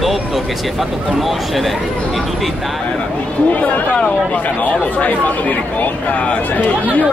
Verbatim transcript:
Dotto che si è fatto conoscere in tutta Italia tutta la roba. Il cannolo, sai, fatto di ricotta, cioè, io